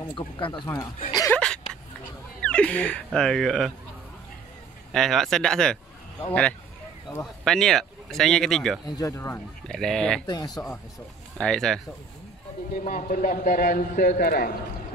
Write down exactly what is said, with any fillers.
Muka pekan tak semangat. Ayo. Eh, awak sedap se? Tak apa. Tak apa. Pani tak? Saya yang ketiga. Enjoy the run. Tak ada. Yang penting esok ah, esok. Baik, sir. Di kemah pendaftaran sekarang.